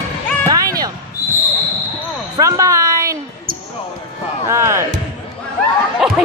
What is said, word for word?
Behind you. From behind. Uh.